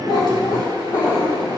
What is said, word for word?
(no speech)